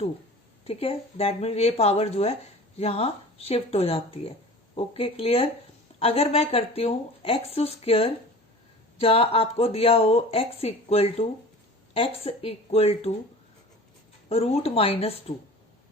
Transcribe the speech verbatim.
To, ठीक है। That mean ये पावर जो है यहाँ शिफ्ट हो जाती है। Okay, clear. अगर मैं करती हूँ एक्स स्क्वायर, जहाँ आपको दिया हो x equal to x equal to root minus two,